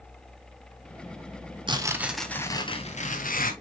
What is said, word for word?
(no speech)